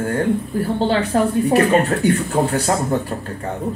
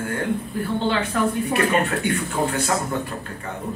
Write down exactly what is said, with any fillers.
We humble ourselves before Him. Y que confesamos nuestros pecados.